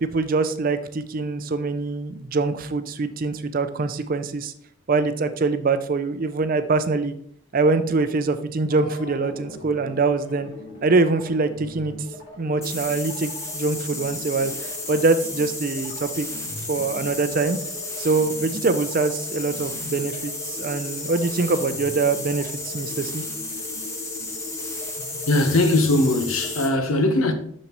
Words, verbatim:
People just like taking so many junk food, sweet things without consequences, while it's actually bad for you. Even I personally, I went through a phase of eating junk food a lot in school, and that was then. I don't even feel like taking it much now. I only take junk food once a while, but that's just a topic for another time. So vegetables has a lot of benefits. And what do you think about the other benefits, mister C? Yeah, thank you so much. Uh, if you're looking at